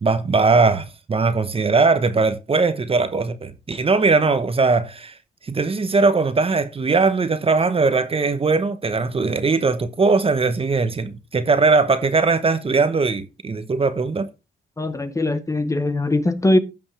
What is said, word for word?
va, va, van a considerarte para el puesto y toda la cosa, pues. Y no, mira, no, o sea, si te soy sincero, cuando estás estudiando y estás trabajando, de verdad que es bueno, te ganas tu dinerito, todas tus cosas, mientras sigues ejerciendo. ¿Qué carrera, para qué carrera estás estudiando? Y, y disculpa la pregunta. No, tranquilo, este, yo ahorita estoy